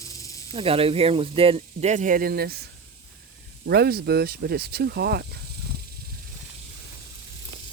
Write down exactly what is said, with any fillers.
I got over here and was dead deadhead in this rose bush, but it's too hot.